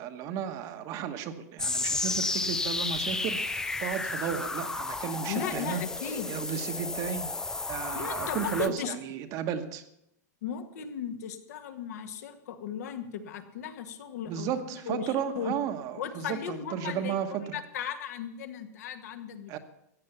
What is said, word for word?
لو انا رايح على شغل يعني مش هسافر فكره بقى ان انا اسافر واقعد ادور، لا انا اكلم الشركه لا لا هنا أكيد. ياخدوا السي في بتاعي، آه، حتى اكون ممكن خلاص تش... يعني اتقبلت. ممكن تشتغل مع الشركة اونلاين، تبعت لها شغل او بالظبط تطلب فتره، شغل اه بالظبط وتخليهم افضل هم شغال اللي معاها يقولوا فتره. لك تعالى عندنا، انت قاعد عندك بيه.